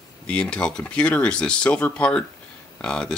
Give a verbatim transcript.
The Intel computer is this silver part. Uh, this